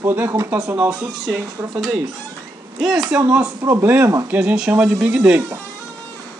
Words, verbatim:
poder computacional suficiente para fazer isso. Esse é o nosso problema, que a gente chama de Big Data.